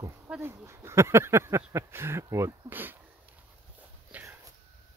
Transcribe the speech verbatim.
Подойди. Вот.